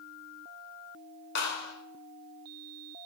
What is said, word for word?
(no speech)